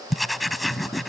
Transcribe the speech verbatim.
(no speech)